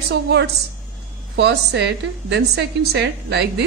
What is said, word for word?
of words, first set, then second set, like this.